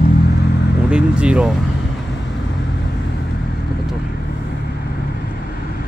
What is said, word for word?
オレンジ色。